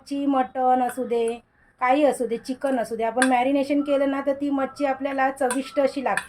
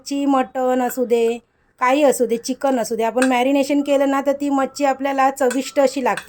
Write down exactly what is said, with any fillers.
मच्छी मटण असू दे, काही असू दे, चिकन असू दे, आपण मॅरिनेशन केलं ना तर ती मच्छी आपल्याला चविष्ट अशी लागते.